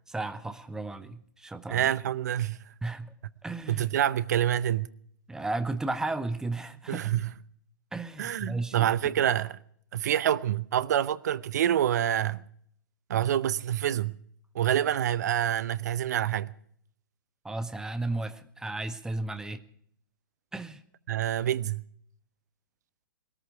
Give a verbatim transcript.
ساعة، صح، برافو عليك، الشطرنج. آه الحمد لله. كنت بتلعب بالكلمات انت. يعني كنت بحاول كده. طب ماشي. على فكرة، في حكم هفضل افكر كتير وابعتهولك بس تنفذه، وغالبا هيبقى انك تعزمني على حاجة. خلاص يعني انا موافق، عايز تعزم على ايه؟ آه بيتزا.